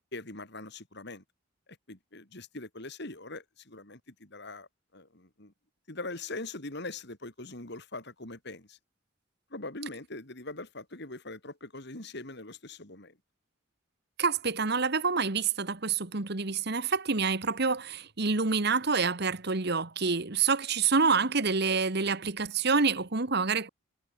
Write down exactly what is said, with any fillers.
e rimarranno sicuramente. E quindi, ehm, gestire quelle sei ore sicuramente ti darà ehm, mhmm, ti darà il senso di non essere poi così ingolfata come pensi. Probabilmente deriva dal fatto che vuoi fare troppe cose insieme nello stesso momen Caspita, non l'avevo mai vista da questo punto di vista. In effetti mi hai proprio illuminato e aperto gli occhi. So che ci sono anche delle delle applicazioni o comunque magari